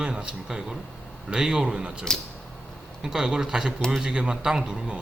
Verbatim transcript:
해놨습니까? 이거를 레이어로 해놨죠. 그러니까 이거를 다시 보여지게만 딱 누르면